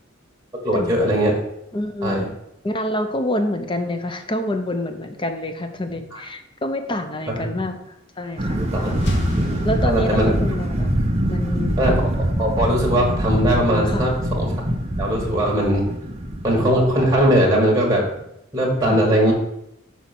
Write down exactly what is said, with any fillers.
ก็ตรวจเยอะอะไรเงี้ยอืมใช่งานเราก็วนเหมือนกันเลยค่ะก็วนๆเหมือนเหมือนกันเลยค่ะตอนนี้ก็ไม่ต่างอะไรกันมากใช่ค่ะต่อแล้วตอนนี้แต่มัน นะคะคุณวาแบบมันแต่พอพอพอรู้สึกว่าทำได้ประมาณสักสองสามแล้วรู้สึกว่ามันมันค่อนค่อนข้างเหนื่อยแล้วมันก็แบบเริ่มตันอะไรอย่างนี้